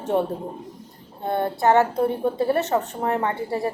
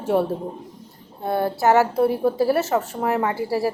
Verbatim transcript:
জল দেবো। চারা তৈরি করতে গেলে সবসময় মাটিটা যাতে